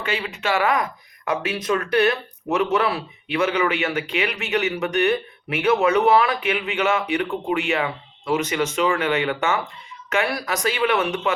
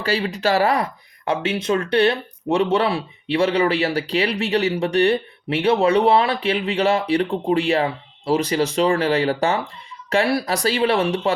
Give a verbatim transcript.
கைவிட்டுட்டாரா அப்படின்னு சொல்லிட்டு ஒரு புறம் இவர்களுடைய அந்த கேள்விகள் என்பது மிக வலுவான கேள்விகளா இருக்கக்கூடிய ஒரு சில சூழ்நிலையில தான் கண் அசைவுல வந்து